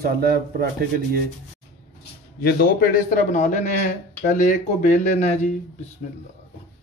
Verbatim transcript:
मसाला पराठे के लिए। ये दो पेड़े इस तरह बना लेने हैं। पहले एक को बेल लेना है जी, बिस्मिल्लाह।